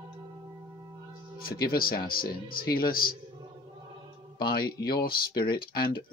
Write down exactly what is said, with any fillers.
Forgive us our sins, heal us by your Spirit, and